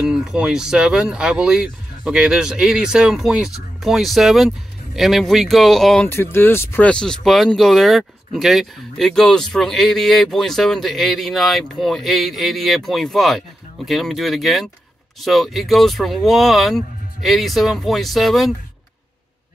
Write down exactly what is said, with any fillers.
point seven, I believe. Okay, there's eighty-seven point seven, and if we go on to this, press this button, go there. Okay, it goes from eighty-eight point seven to eighty-nine point eight, eighty-eight point five. Okay, let me do it again. So it goes from one, eighty-seven point seven